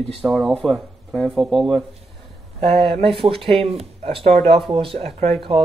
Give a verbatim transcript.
Did you start off with playing football with? Uh, my first team I started off was a crowd called